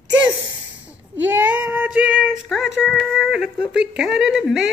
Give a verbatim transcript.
This. Yeah, Jerry Scratcher. Look what we got in the mail.